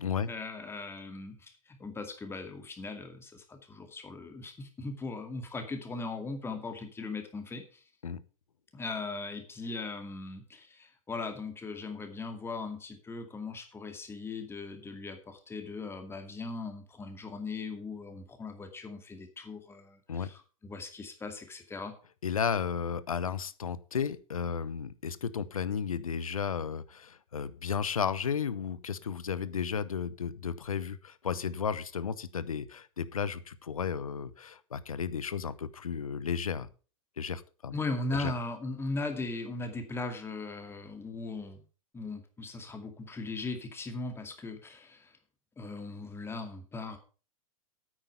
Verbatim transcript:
Ouais. Hem, parce que, bah, au final, heu, ça sera toujours sur le on pourra on fera que tourner en rond, peu importe les kilomètres qu'on fait. Mmh. Heu et puis, hem, voilà, donc heu, j'aimerais bien voir un petit peu comment je pourrais essayer de de lui apporter de, heu, bah, viens, on prend une journée où, heu, on prend la voiture, on fait des tours, heu, Ouais. on voit ce qui se passe et cetera. Et là, heu, à l'instant T, hem, est-ce que ton planning est déjà, heu heu, bien chargé ou qu'est-ce que vous avez déjà de de de prévu? Pour essayer de voir justement si tu as des des plages où tu pourrais, heu, bah, caler des choses un peu plus, heu, légères légères, pardon, Ouais, on légères. a on on a des on a des plages, heu, où on où on où ça sera beaucoup plus léger effectivement parce que, heu, on là, on part